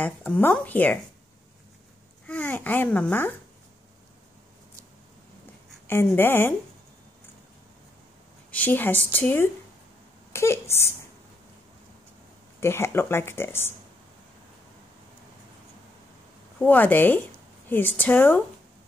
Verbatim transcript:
have a mom here. Hi, I am Mama. And then she has two kids. Their head look like this. Who are they? He's Toe